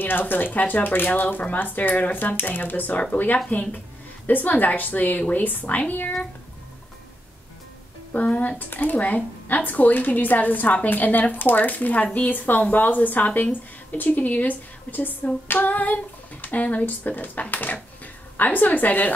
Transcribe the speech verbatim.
you know, for like ketchup, or yellow for mustard or something of the sort, but we got pink. This one's actually way slimier. But anyway, that's cool. You can use that as a topping. And then of course we have these foam balls as toppings, which you could use, which is so fun. And let me just put those back there. I'm so excited.